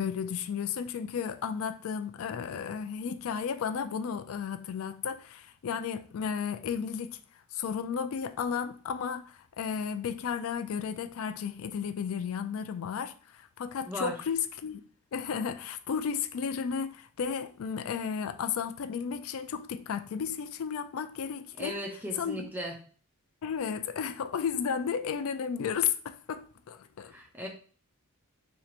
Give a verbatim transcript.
öyle düşünüyorsun. Çünkü anlattığın e, hikaye bana bunu e, hatırlattı. Yani e, evlilik sorunlu bir alan ama e, bekarlığa göre de tercih edilebilir yanları var. Fakat çok Var. riskli. Bu risklerini de e, azaltabilmek için çok dikkatli bir seçim yapmak gerekli. Evet, San kesinlikle. evet, o yüzden de evlenemiyoruz. Evet.